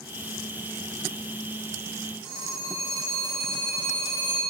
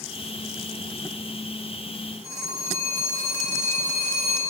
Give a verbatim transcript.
(no speech)